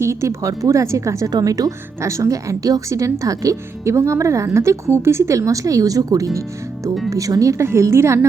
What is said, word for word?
সিতে ভরপুর আছে কাঁচা টমেটো, তার সঙ্গে অ্যান্টিঅক্সিডেন্ট থাকে এবং আমরা রান্নাতে খুব বেশি তেল মশলা ইউজও করিনি, তো ভীষণই একটা হেলদি রান্না